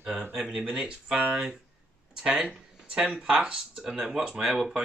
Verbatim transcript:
Um, how many minutes? Five, ten, ten past, and then what's my hour point?